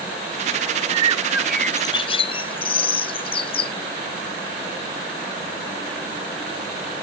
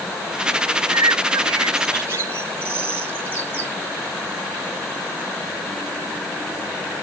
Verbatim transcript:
(no speech)